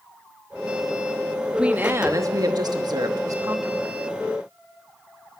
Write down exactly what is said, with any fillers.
Queen Anne, as we have just observed, was popular.